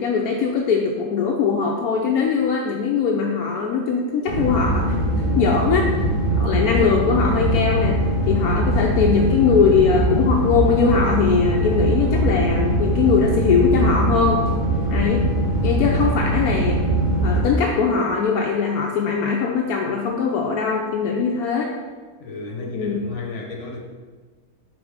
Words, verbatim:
do người ta chưa có tìm được một nửa phù hợp thôi. Chứ nếu như á, những cái người mà họ nói chung tính chất của họ thích giỡn á, hoặc là năng lượng của họ hơi cao nè, thì họ có thể tìm những cái người cũng hoạt ngôn như họ, thì em nghĩ chắc là những cái người đó sẽ hiểu cho họ hơn. Đấy, chứ không phải là uh, tính cách của họ như vậy là họ sẽ mãi mãi không có chồng hoặc là không có vợ đâu, em nghĩ như thế. Ừ, nên chỉ ừ. Hay là cái đó